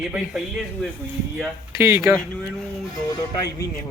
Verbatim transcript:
ਇਹ ਬਈ ਪਹਿਲੇ ਸੂਏ ਸੂਈ ਵੀ ਆ। ਠੀਕ ਆ। ਇਹਨੂੰ ਇਹਨੂੰ ਦੋ ਤੋਂ ਢਾਈ ਮਹੀਨੇ